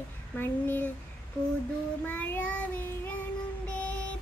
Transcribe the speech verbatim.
മണ്ണിൽ പുതുമഴ വീഴണുണ്ടേ